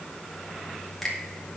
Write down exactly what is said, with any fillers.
(no speech)